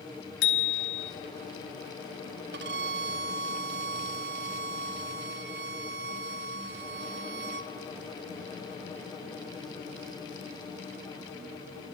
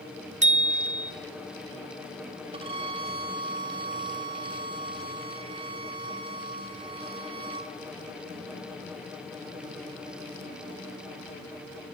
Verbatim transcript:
(no speech)